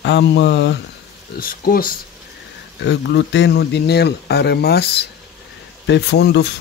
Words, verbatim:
Am uh, scos uh, glutenul din el, a rămas pe fundul